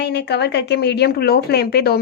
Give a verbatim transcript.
इन्हें कवर करके medium to low flame पे दो